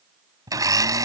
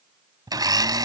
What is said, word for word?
(no speech)